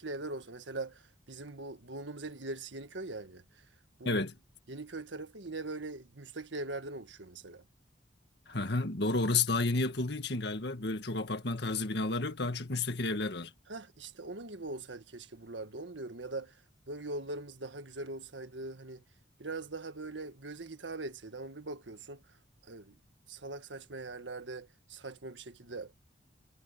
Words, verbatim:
evler olsa mesela bizim bu bulunduğumuz yerin ilerisi Yeniköy yani. Bu Evet. Yeniköy tarafı yine böyle müstakil evlerden oluşuyor mesela. Hı hı. Doğru, orası daha yeni yapıldığı için galiba böyle çok apartman tarzı binalar yok. Daha çok müstakil evler var. Hah işte onun gibi olsaydı keşke buralarda onu diyorum ya da böyle yollarımız daha güzel olsaydı hani biraz daha böyle göze hitap etseydi ama bir bakıyorsun e, salak saçma yerlerde saçma bir şekilde